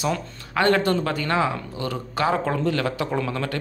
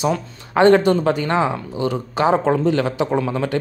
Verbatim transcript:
அதுக்கடுத்து வந்து பார்த்திங்கன்னா ஒரு காரக்குழம்பு இல்லை வெத்த குழம்பு அந்த மாதிரி டைப்